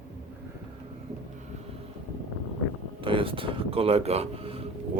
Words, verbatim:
To jest kolega